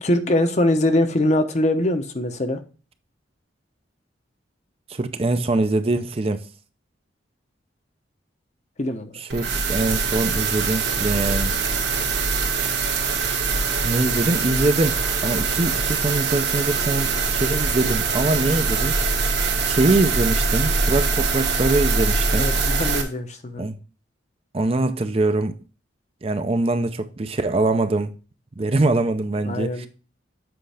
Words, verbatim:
Türk en son izlediğin filmi hatırlayabiliyor musun mesela? Türk en son izlediğim film. Film olarak. Türk en son izlediğim film. Ne izledim? İzledim. Ama iki, iki sene içerisinde bir tane film izledim. Ama ne izledim? Şeyi izlemiştim. Fırat Toprakları izlemiştim. Evet, ben de izlemiştim ben. Onu hatırlıyorum. Yani ondan da çok bir şey alamadım. Verim alamadım bence. Aynen.